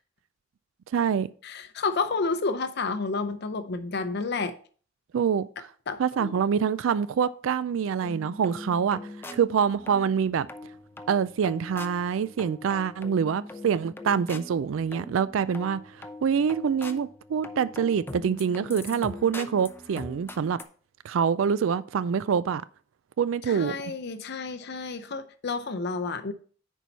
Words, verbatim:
ใช่เขาก็คงรู้สึกว่าภาษาของเรามันตลกเหมือนกันนั่นแหละถูกแต่ภาษาของเรามีทั้งคำควบกล้ำมีอะไรเนาะของเขาอ่ะคือพอพอมันมีแบบเออเสียงท้ายเสียงกลางหรือว่าเสียงต่ำเสียงสูงอะไรเงี้ยแล้วกลายเป็นว่าอุ๊ยคนนี้พูดดัดจริตแต่จริงๆก็คือถ้าเราพูดไม่ครบเสียงสำหรับเขาก็รู้สึกว่าฟังไม่ครบอ่ะพูดไม่ถูใช่กใช่ใช่เขาเราของเราอ่ะ